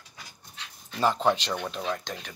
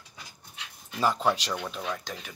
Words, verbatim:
Not quite sure what the right thing to do.